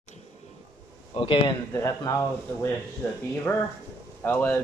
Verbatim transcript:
Okay, and that's now the wish the beaver. I'll let